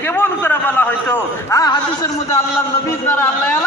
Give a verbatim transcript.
কেমন করে বলা হয়তো হ্যাঁ হাদিসের মধ্যে আল্লাহ নবী দ্বারা আল্লাহ